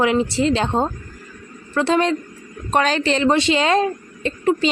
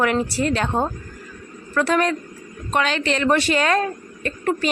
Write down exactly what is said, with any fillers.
করে নিচ্ছি। দেখো প্রথমে কড়াই তেল বসিয়ে একটু